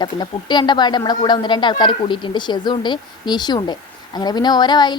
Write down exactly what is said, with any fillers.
പിന്നെ പുട്ട് കണ്ട പാട് നമ്മളെ കൂടെ ഒന്ന് രണ്ട് ആൾക്കാർ കൂടിയിട്ടുണ്ട്. ഷെസു ഉണ്ട്, നീഷു ഉണ്ട്. അങ്ങനെ പിന്നെ ഓരോ വായിൽ